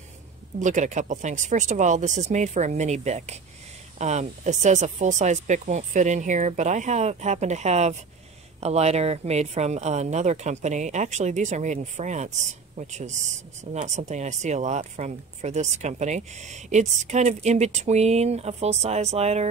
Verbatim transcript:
look at a couple things. First of all, this is made for a mini Bic. Um, it says a full-size Bic won't fit in here, but I have happen to have a lighter made from another company. Actually, these are made in France, which is not something I see a lot from for this company. It's kind of in between a full-size lighter